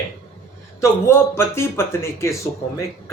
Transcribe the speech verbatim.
तो वो पति पत्नी के सुखों में